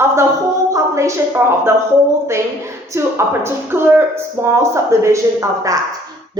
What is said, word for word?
of the whole population or of the whole thing to a particular small subdivision of that.